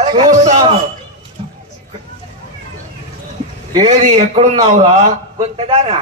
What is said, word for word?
ఏది ఎక్కడున్నావురా?